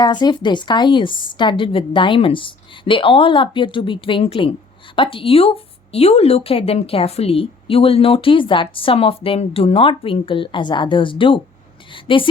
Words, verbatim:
as if the sky is studded with diamonds. They all appear to be twinkling. But you, you look at them carefully, you will notice that some of them do not twinkle as others do. They